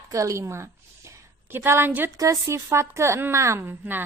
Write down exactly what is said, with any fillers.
kelima. Kita lanjut ke sifat keenam. Nah,